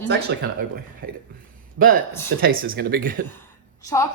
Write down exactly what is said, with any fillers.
It's actually kind of ugly. I hate it. But the taste is going to be good. Chocolate.